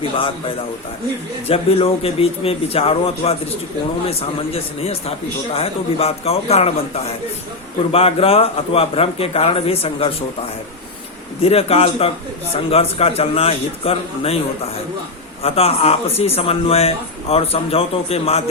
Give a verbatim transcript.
विवाद पैदा होता है। जब भी लोगों के बीच में विचारों अथवा दृष्टिकोणों में सामंजस्य नहीं स्थापित होता है तो विवाद का वो कारण बनता है। पूर्वाग्रह अथवा भ्रम के कारण भी संघर्ष होता है। दीर्घ काल तक संघर्ष का चलना हितकर नहीं होता है। अतः आपसी समन्वय और समझौतों के माध्यम